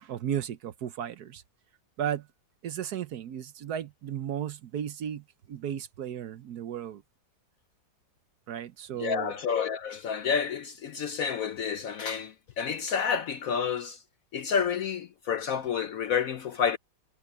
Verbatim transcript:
of music of Foo Fighters, but it's the same thing. It's like the most basic bass player in the world, right? Yeah, I So totally understand. Yeah, it's it's the same with this. I mean, and it's sad because it's a really, for example, regarding Foo Fighters.